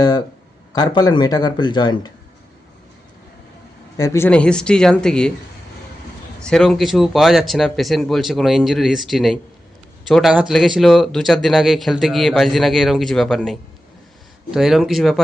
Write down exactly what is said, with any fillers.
Carpal and metacarpal joint, এর পিছনে history জানতে গিয়ে সেরকম কিছু পাওয়া যাচ্ছে না। পেশেন্ট বলছে কোনো ইঞ্জুরির হিস্ট্রি নেই, চোট আঘাত লেগেছিল দু চার দিন আগে খেলতে গিয়ে, পাঁচ দিন আগে, এরকম কিছু ব্যাপার নেই। তো এরকম কিছু ব্যাপার